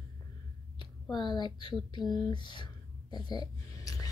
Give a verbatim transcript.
Well, like two things. That's it.